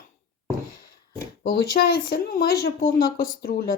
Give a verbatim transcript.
Получається, ну, майже повна каструля.